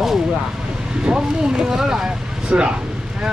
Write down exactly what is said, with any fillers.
五啦，我慕名而来。是啊。